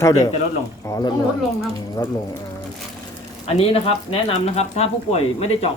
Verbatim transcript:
เท่าเดิมจะลดลงอ๋อลดลงลดลงครับลดลงอ่าอันนี้นะครับแนะนำนะครับถ้าผู้ป่วยไม่ได้เจาะ